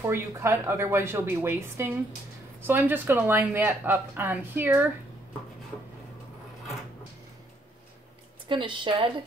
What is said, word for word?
before you cut, otherwise you'll be wasting. So I'm just going to line that up on here. It's going to shed